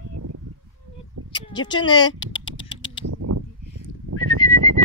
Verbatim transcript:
Dziewczyny!